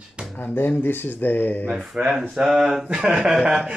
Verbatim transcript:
And then this is the... My friends. Uh...